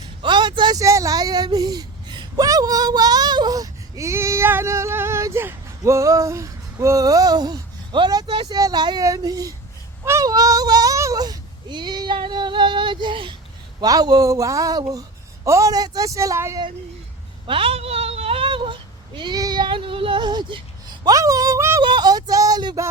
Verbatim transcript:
ohun tó ṣe láyé mi wá wò wá wò ìyanu ló jẹ́ wò wò ohun tó ṣe láyé mi wá wò wá wò ìyanu ló jẹ́ wá wò wá wò ohun tó ṣe láyé mi wá wò wá wò ìyanu ló jẹ́ wá wò wá wò ó tó lè gbà.